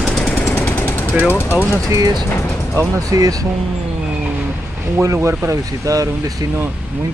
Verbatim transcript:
Pero aún así es, aún así es un, un buen lugar para visitar, un destino muy